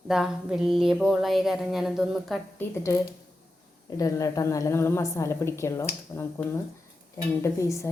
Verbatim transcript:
ഇതാ വലിയ ബോളായ കാരണം ഞാനതൊന്ന് കട്ട് ചെയ്തിട്ട് ഇടുള്ള കേട്ടോ, എന്നാലേ നമ്മൾ മസാല പിടിക്കുള്ളൂ. അപ്പോൾ നമുക്കൊന്ന് രണ്ട് പീസ്